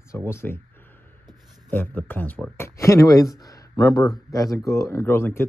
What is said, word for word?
So we'll see if the plans work. Anyways, remember, guys and, girl, and girls and kids,